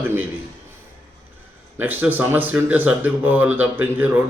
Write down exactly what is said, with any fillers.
అది మీది. నెక్స్ట్ సమస్య ఉంటే సర్దుకుపోవాలి తప్పించి రోడ్డు